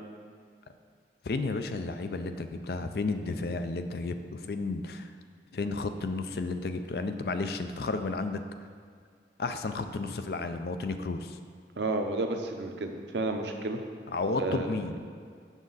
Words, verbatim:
فين يا باشا اللعيبه اللي انت جبتها؟ فين الدفاع اللي انت جبته؟ فين فين خط النص اللي انت جبته؟ يعني انت معلش، انت تخرج من عندك احسن خط نص في العالم، هو توني كروس. اه، وده بس كان كده فعلا مشكلة. عوضته آه، بمين؟